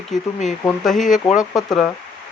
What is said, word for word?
की तुम्ही कोणतंही एक ओळखपत्र